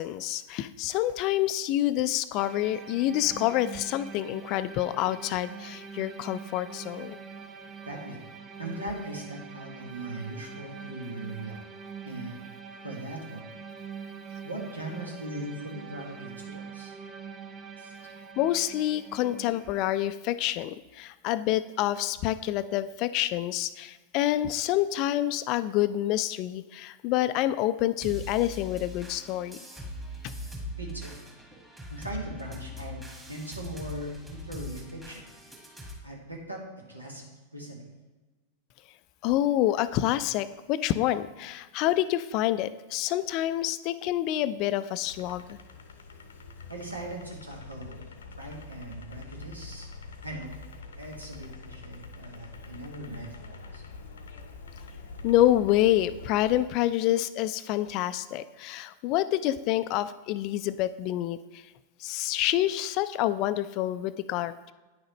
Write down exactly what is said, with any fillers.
Sometimes you discover you discover something incredible outside your comfort zone. Mostly contemporary fiction, a bit of speculative fictions, and sometimes a good mystery, but I'm open to anything with a good story. Oh, a classic. Which one? How did you find it? Sometimes they can be a bit of a slog. No way. Pride and Prejudice is fantastic. What did you think of Elizabeth Bennet? She's such a wonderful witty character.